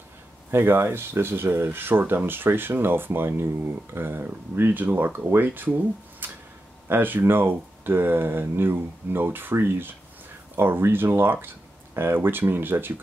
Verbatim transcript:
Hey guys, this is a short demonstration of my new uh, RegionLock Away tool. As you know, the new Note threes are region locked, uh, which means that you